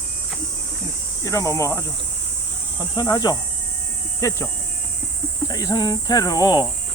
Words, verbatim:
이러면 뭐 아주 튼튼하죠. 됐죠. 자, 이 상태로